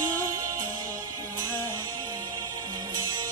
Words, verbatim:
(no speech)